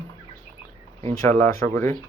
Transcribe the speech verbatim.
ইনশাল্লাহ আশা করি